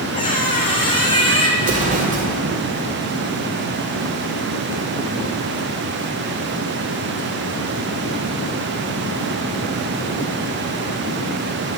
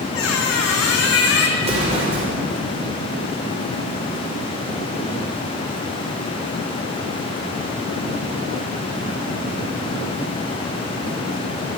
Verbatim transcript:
(no speech)